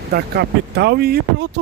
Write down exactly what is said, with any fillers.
da capital e ir para outro